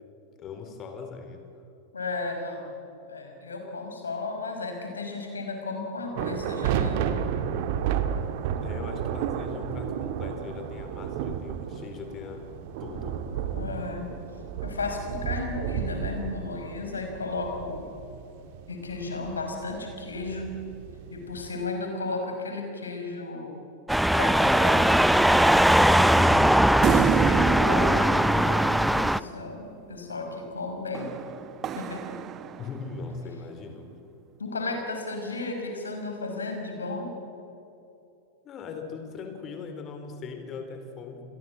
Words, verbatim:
Amo só lasanha. É, não. É, eu como só lasanha, porque tem gente que ainda come com arroz, já vi. É, eu acho que lasanha já é um prato completo. Ele já tem a massa, já tem o recheio, já tem a... tudo. É, eu faço com carne moída, né? Bolonhesa, aí eu coloco requeijão, bastante queijo, e por cima ainda coloco aquele queijo. Nossa, o pessoal aqui come bem. Nossa, imagino. No caminho dessa dia, o que você anda fazendo de bom? Ah, tá tudo tranquilo, ainda não almocei, me deu até fome.